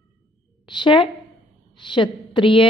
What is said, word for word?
च क्षत्रिय